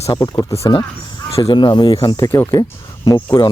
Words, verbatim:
support করতেছে না, সেজন্য আমি এখান থেকে ওকে মুভ করে